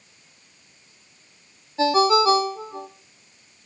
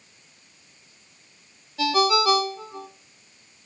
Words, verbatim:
(no speech)